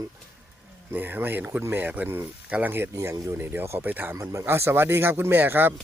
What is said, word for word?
นี่มาเห็นคุณแม่เพิ่นกำลังเฮ็ดอีหยังอยู่นี่เดี๋ยวขอไปถามเพิ่นเบิ่งอ้าวสวัสดีครับคุณแม่ครับ